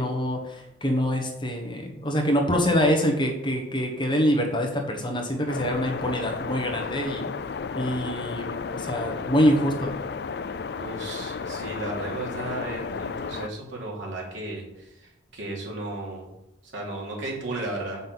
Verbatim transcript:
no, que no, este, o sea, que no proceda eso y que, que, que quede en libertad a esta persona. Siento que sería una impunidad muy grande y, y o sea, muy injusto. Pues sí, la verdad que está en el proceso, pero ojalá que, que eso no, o sea, no, no quede impune, la verdad.